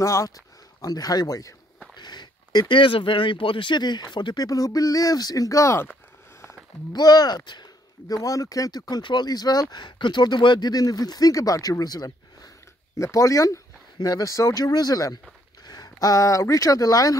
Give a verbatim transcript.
not on the highway. It is a very important city for the people who believes in God. But the one who came to control Israel, control the world, didn't even think about Jerusalem. Napoleon never saw Jerusalem. Uh, Richard the Lion